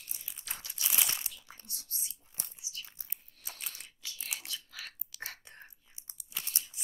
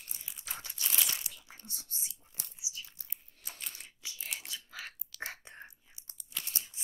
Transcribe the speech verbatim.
Pronto, eu vou pelo menos uns cinco deste, que é de macadâmia.